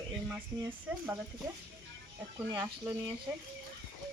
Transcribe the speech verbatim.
এই মাছ নিয়ে এসছে বাজার থেকে, এক্ষুনি আসলো নিয়ে এসে।